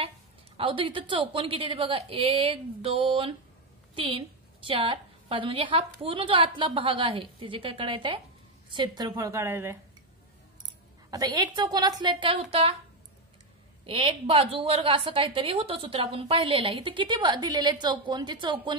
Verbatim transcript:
अहो तर इथं चौकोन किती येते बघा, एक दोन तीन चार पाच, म्हणजे हा पूर्ण जो आतला भाग आहे त्याचे काय काढायचं आहे, क्षेत्रफळ काढायचं आहे. आता एक चौकोन असले काय होता, एक बाजू वर्ग असं काहीतरी होतं सूत्र आपण पाहिलेलं आहे. इथे किती दिलेले चौकोन, ते चौकोन